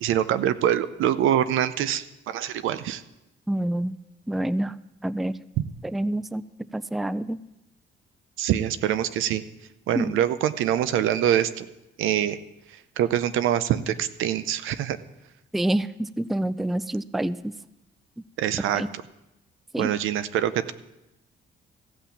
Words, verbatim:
Y si no cambia el pueblo, los gobernantes van a ser iguales. Mm, bueno, a ver, esperemos a que pase algo. Sí, esperemos que sí. Bueno, Mm. luego continuamos hablando de esto. Eh, creo que es un tema bastante extenso. Sí, especialmente en nuestros países. Ok, Exacto. Bueno, sí. Gina, espero que